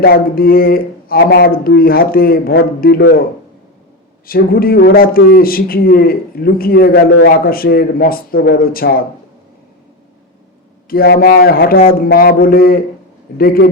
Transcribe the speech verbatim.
ডাক দিয়ে আমার দুই হাতে ভর দিল, সে ঘুড়ি ওড়াতে শিখিয়ে লুকিয়ে গেল আকাশের মস্ত বড় ছাদ। কে আমায় হঠাৎ মা বলে ডেকে